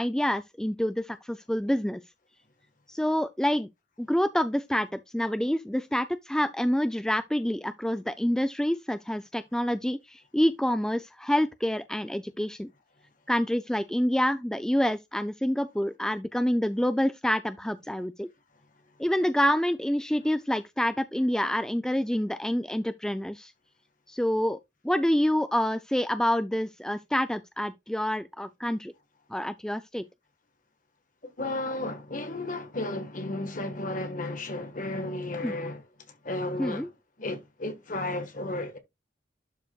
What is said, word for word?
ideas into the successful business. So, like growth of the startups nowadays, the startups have emerged rapidly across the industries such as technology, e commerce, healthcare, and education. Countries like India, the U S, and Singapore are becoming the global startup hubs, I would say. Even the government initiatives like Startup India are encouraging the young entrepreneurs. So, what do you uh, say about this uh, startups at your uh, country or at your state? Well, in the Philippines, like what I mentioned Hmm. earlier, Hmm. um, it it thrives or